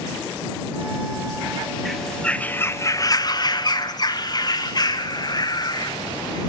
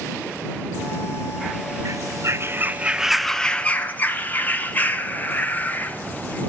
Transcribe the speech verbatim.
(no speech)